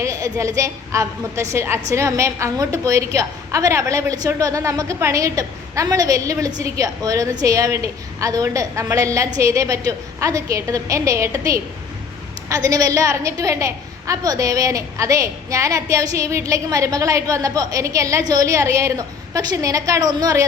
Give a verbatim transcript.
ജലജെ മുത്തശ്ശൻ അച്ഛനും അമ്മയും അങ്ങോട്ട് പോയിരിക്കുക. അവരവളെ വിളിച്ചുകൊണ്ട് വന്നാൽ നമുക്ക് പണി കിട്ടും. നമ്മൾ വെല്ലു വിളിച്ചിരിക്കുക ഓരോന്ന് ചെയ്യാൻ വേണ്ടി. അതുകൊണ്ട് നമ്മളെല്ലാം ചെയ്തേ പറ്റൂ. അത് കേട്ടതും എൻ്റെ ഏട്ടത്തി അതിന് വല്ലതും അറിഞ്ഞിട്ട് വേണ്ടേ? അപ്പോൾ ദേവയാനി, അതെ ഞാൻ അത്യാവശ്യം ഈ വീട്ടിലേക്ക് മരുമകളായിട്ട് വന്നപ്പോൾ എനിക്ക് എല്ലാ ജോലിയും അറിയായിരുന്നു. പക്ഷെ നിനക്കാണ് ഒന്നും അറിയാതെ